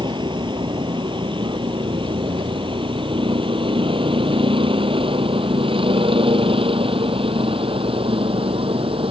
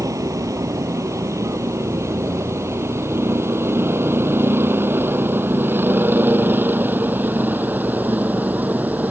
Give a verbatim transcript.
(no speech)